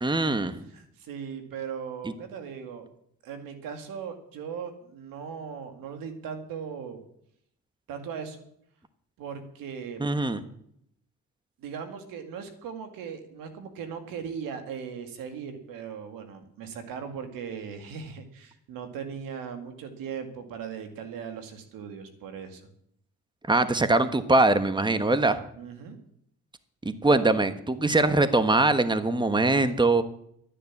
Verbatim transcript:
Mm, Sí, pero ¿qué y, te digo? En mi caso, yo no, no le di tanto, tanto a eso, porque ujú, digamos que no es como que no es como que no quería eh, seguir, pero bueno, me sacaron porque no tenía mucho tiempo para dedicarle a los estudios, por eso. Ah, te sacaron tus padres, me imagino, ¿verdad? Ujú. Y cuéntame, ¿tú quisieras retomarla en algún momento?